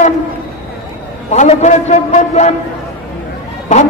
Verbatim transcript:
ভালো করে চোখ বদলান।